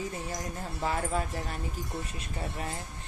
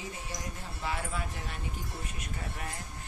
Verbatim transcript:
रही है और इन्हें हम बार बार जगाने की कोशिश कर रहे हैं।